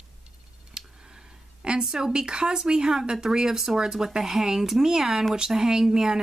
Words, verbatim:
And so because we have the Three of Swords with the Hanged Man, which the Hanged Man